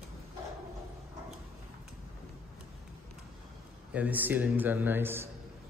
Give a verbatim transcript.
Yeah, these ceilings are nice.